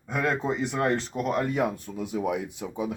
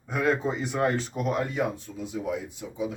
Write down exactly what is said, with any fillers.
Греко-Ізраїльського альянсу називається в